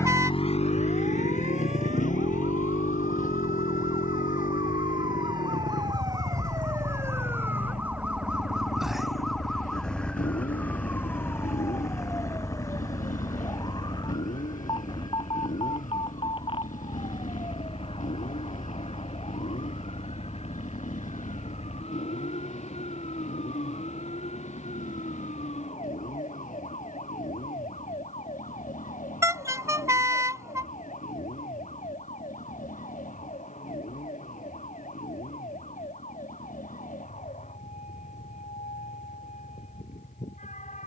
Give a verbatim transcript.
(no speech)